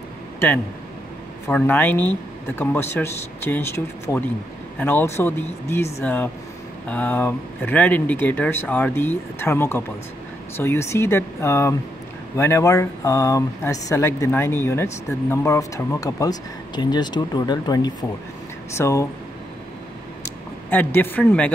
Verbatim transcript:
ten. For nine E, the combustors change to fourteen, and also the these uh, uh, red indicators are the thermocouples. So you see that um, whenever um, I select the nine E units, the number of thermocouples changes to total twenty-four. So at different mega